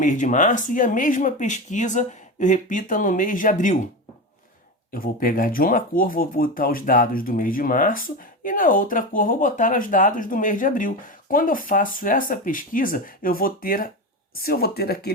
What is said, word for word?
mês de março e a mesma pesquisa eu repita no mês de abril. Eu vou pegar de uma cor, vou botar os dados do mês de março e na outra cor vou botar os dados do mês de abril. Quando eu faço essa pesquisa, eu vou ter, se eu vou ter aquele